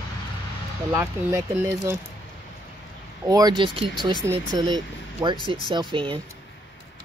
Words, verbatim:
the locking mechanism, or just keep twisting it till it works itself in.